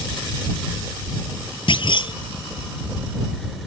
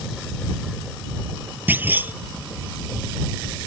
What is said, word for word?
(no speech)